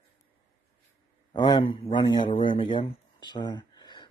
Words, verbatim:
I am running out of room again, so